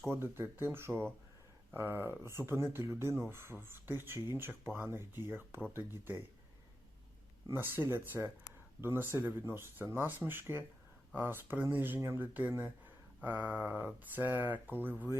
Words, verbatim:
шкодити тим, що е, зупинити людину в, в тих чи інших поганих діях проти дітей. Насилля це, до насилля відносяться насмішки е, з приниженням дитини. Е, це коли ви